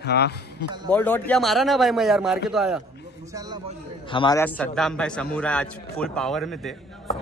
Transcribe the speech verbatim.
हाँ ball dot किया, मारा ना भाई, मैं यार मार के तो आया। हमारे आज सद्दाम भाई समूरा आज फुल पावर में थे।